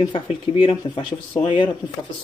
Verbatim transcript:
تنفع في الكبيره، بتنفعش في الصغيره، بتنفع في